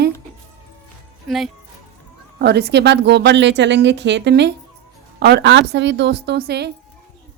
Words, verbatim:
नहीं। और इसके बाद गोबर ले चलेंगे खेत में। और आप सभी दोस्तों से